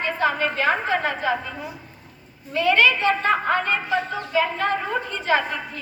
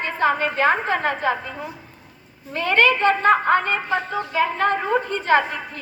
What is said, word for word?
के सामने बयान करना चाहती हूँ। मेरे घर ना आने पर तो बहना रूठ ही जाती थी।